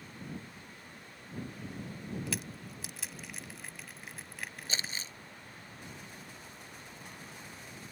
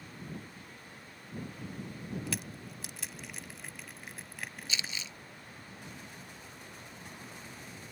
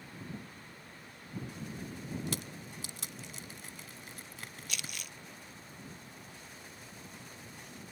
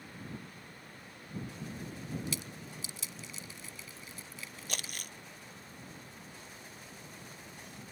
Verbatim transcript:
(no speech)